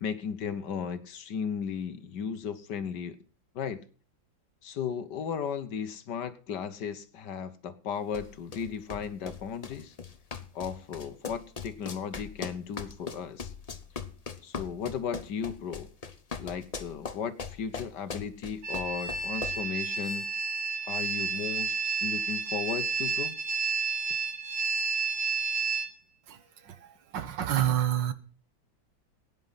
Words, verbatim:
making them uh, extremely user friendly, right? So, overall, these smart glasses have the power to redefine the boundaries of uh, what technology can do for us. So, what about you, bro? Like, uh, what future ability or transformation are you most looking forward to, bro? Uh,